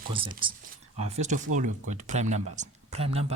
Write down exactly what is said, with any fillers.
concepts. Uh, first of all, we've got prime numbers. Prime numbers